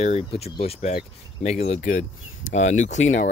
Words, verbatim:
Put your bush back, make it look good. Uh, new clean out